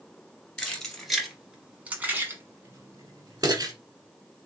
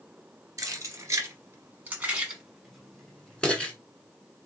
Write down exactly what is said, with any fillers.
(no speech)